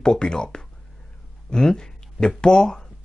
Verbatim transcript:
popping up. Mm? The poor